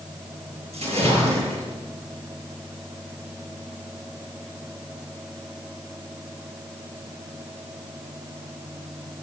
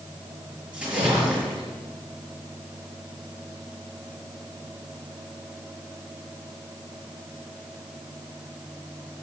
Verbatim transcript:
(no speech)